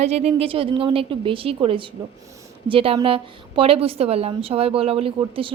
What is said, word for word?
যেদিন গেছি ওই দিনকে মানে একটু বেশি করেছিল, যেটা আমরা পরে বুঝতে পারলাম। সবাই বলা বলি করতেছিল